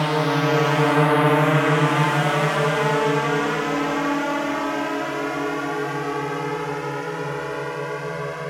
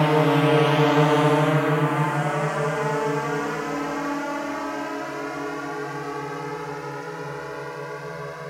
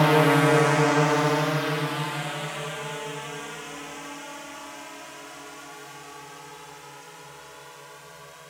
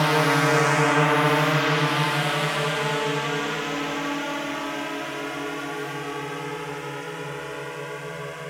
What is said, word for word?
(no speech)